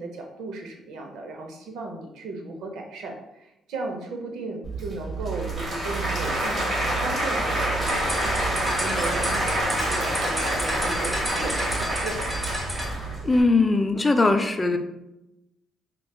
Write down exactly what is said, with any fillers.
的角度是什么样的，然后希望你去如何改善，这样说不定就能够就是说你有发现嗯，这倒是。